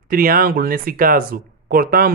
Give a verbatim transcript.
triângulo nesse caso, cortamos